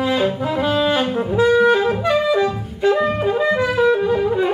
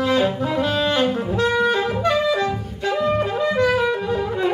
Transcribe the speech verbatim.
(no speech)